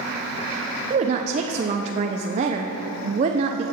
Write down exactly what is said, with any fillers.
It would not take so long to write us a letter, and would not be